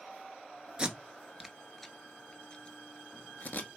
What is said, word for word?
(no speech)